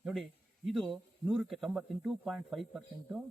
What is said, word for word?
ನೋಡಿ, ಇದು ನೂರಕ್ಕೆ ತೊಂಬತ್ತೆಂಟು ಪಾಯಿಂಟ್ ಫೈವ್ ಪರ್ಸೆಂಟ್